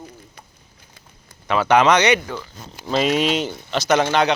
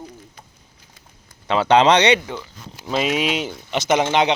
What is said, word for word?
Tama-tama gid. May hasta lang naga